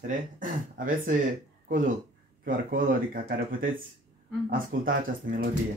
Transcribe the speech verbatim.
Aveți codul Q R code, adică care puteți uh-huh. asculta această melodie.